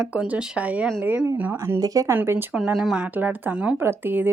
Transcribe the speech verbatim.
కొంచెం షై అండి నేను, అందుకే కనిపించకుండానే మాట్లాడతాను ప్రతిదీ